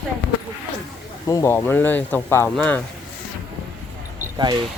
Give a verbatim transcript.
มึงบอกมันเลยต้องเปล่ามาไก่